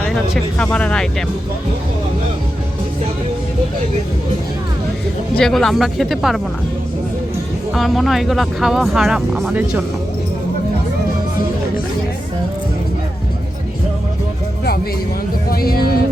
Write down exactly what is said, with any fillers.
এই হচ্ছে খাবারের আইটেম যেগুলো আমরা খেতে পারবো না। আমার মনে হয় এগুলো খাওয়া হারাম আমাদের জন্য।